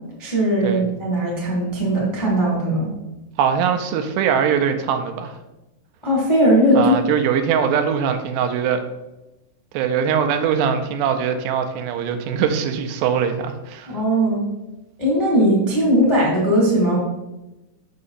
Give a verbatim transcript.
是对，在哪里看听的看到的呢？好像是飞儿乐队唱的吧？哦，飞儿乐啊、队。就有一天我在路上听到，觉得对，有一天我在路上听到，觉得挺好听的，我就听歌词去搜了一下。哦，诶，那你听伍佰的歌曲吗？